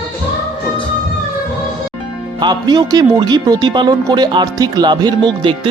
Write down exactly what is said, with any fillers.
আপনিও কি মুরগি প্রতিপালন করে আর্থিক লাভের মুখ দেখতে